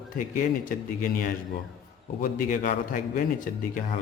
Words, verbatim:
থেকে নিচের দিকে নিয়ে আসবো, উপর দিকে গাঢ় থাকবে, নিচের দিকে হালকা।